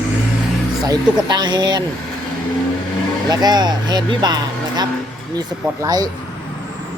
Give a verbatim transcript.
ใส่ตุ๊กตาแฮนด์แล้วก็แฮนด์วิบากนะครับมีสปอตไลท์